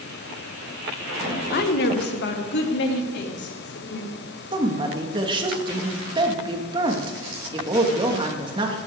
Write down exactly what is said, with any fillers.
I'm nervous about a good many things. Somebody, the shooting is very burnt. If all your hand is not